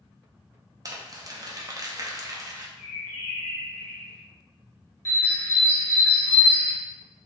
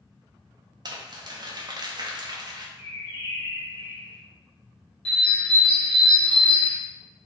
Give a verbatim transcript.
(no speech)